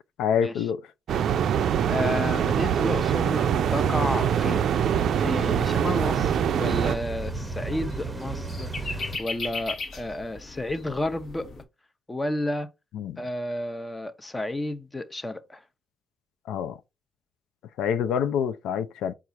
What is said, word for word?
عارف ماشي. الأقصر. آه مدينة الأقصر تقع فين؟ في شمال مصر ولا الصعيد مصر ولا آه آه، الصعيد غرب ولا مم. آه صعيد شرق؟ اه صعيد غرب وصعيد شرق.